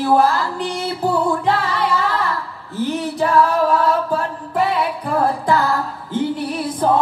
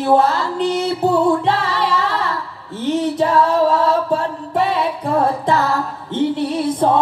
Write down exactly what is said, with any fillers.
Wangi budaya, hijauan pekota ini so